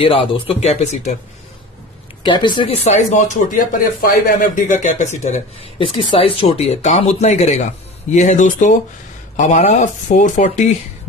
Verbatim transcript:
ये रहा दोस्तों कैपेसिटर। कैपेसिटर की साइज बहुत छोटी है, पर ये फाइव एम एफ डी का कैपेसिटर है, इसकी साइज छोटी है, काम उतना ही करेगा। ये है दोस्तों हमारा फोर फोर्टी